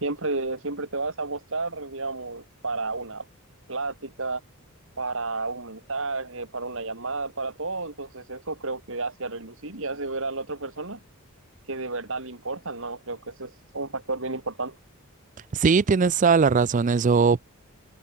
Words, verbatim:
Siempre, siempre te vas a mostrar, digamos, para una plática, para un mensaje, para una llamada, para todo. Entonces eso creo que hace relucir y hace ver a la otra persona que de verdad le importa, ¿no? Creo que eso es un factor bien importante. Sí, tienes toda la razón, eso